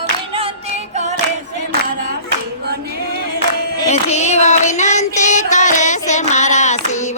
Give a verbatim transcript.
વિનંતી કરે છે મારા શિવને રે, જીવ વિનંતી કરે છે મારા શિવ